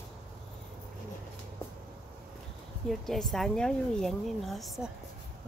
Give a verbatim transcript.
Yêu chạy xả nhớ vui dạng như nó sao